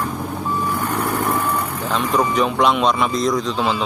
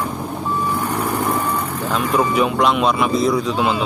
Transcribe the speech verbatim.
Dam truk jomplang warna biru itu teman-teman.